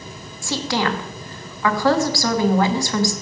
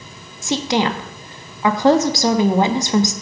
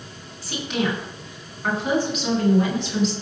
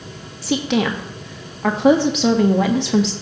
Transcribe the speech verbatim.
Sit down. Are clothes absorbing wetness from